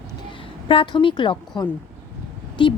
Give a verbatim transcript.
প্রাথমিক লক্ষণ: তীব্র